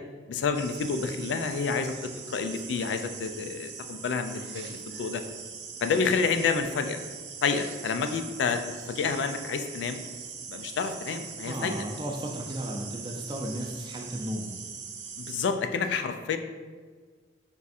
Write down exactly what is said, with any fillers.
بسبب إن في ضوء داخل لها، هي عايزة ت تقرأ اللي فيه، عايزة ت ت تاخد بالها من ال اللي في الضوء ده، فده بيخلّي العين دايمًا فايقة فايقة، فلمّا آجي ت تفاجئها بقى إنك عايز تنام، م مش هتعرف تنام، ما هي آه، فايقة. هتقعد فترة كده على ما تبدأ تستوعب إن هي في حالة النوم. بالضبط، أكنك حرفيًا